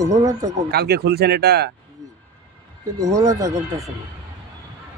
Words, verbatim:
হলো তো কালকে খুলছেন এটা কিন্তু হলো তো করতেছেন